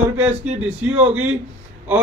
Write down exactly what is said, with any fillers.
रुपये इसकी D C होगी। और